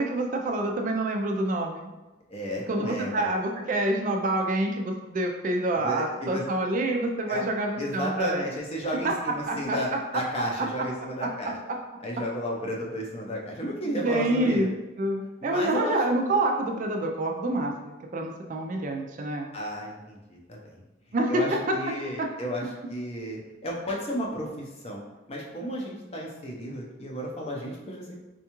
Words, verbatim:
que você tá falando, eu também não lembro do nome. É. Quando você tá você quer esnobar alguém que você deu fez a a E voc situação ali, você vai é, jogar no chão pra exatamente, aí você joga em cima, assim, da da caixa, joga em cima da caixa. Aí joga lá o predador em cima da caixa. Eu não queria falar sobre isso. Isso. Eu Mas eu eu não coloco do predador, coloco do master, que é pra não ser tão humilhante, né. Ah, entendi, tá bem. Eu acho que eu acho que é pode ser uma profissão, mas como a gente tá inserido aqui, agora eu falo "a gente" porque eu já sei